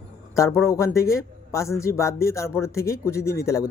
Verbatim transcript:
তারপরে ওখান থেকে পাঁচ ইঞ্চি বাদ দিয়ে তারপরে থেকেই কুচি দিয়ে নিতে লাগবে।